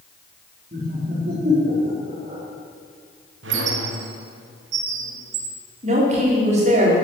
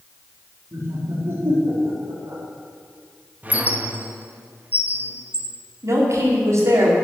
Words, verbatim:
No Katie was there